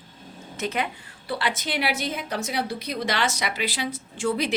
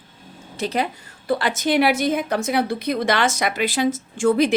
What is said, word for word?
ठीक है। तो अच्छी एनर्जी है, कम से कम दुखी, उदास, सेपरेशन जो भी